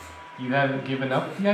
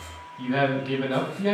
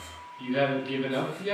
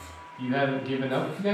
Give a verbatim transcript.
You haven't given up yet?